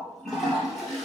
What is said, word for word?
(no speech)